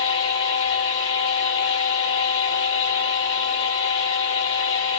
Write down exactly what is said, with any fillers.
(no speech)